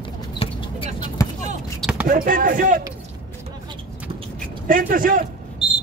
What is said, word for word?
Ten to shoot! Ten to shoot!